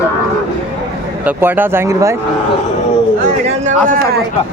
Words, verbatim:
তো কয়টা জাহাঙ্গীর ভাই?